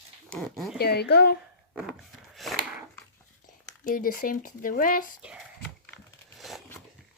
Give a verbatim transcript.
There you go. Do the same to the rest.